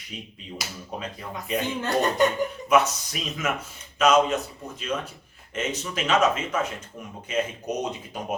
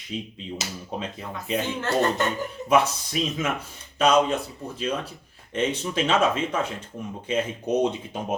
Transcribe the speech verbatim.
chip, um, como é que é, um vacina. Q R Code, vacina, tal, e assim por diante. É, isso não tem nada a ver, tá, gente, com o Q R Code que estão botando.